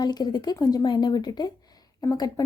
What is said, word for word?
தாளிக்கிறதுக்கு கொஞ்சமாக எண்ணெய் விட்டுட்டு நம்ம கட் பண்ணி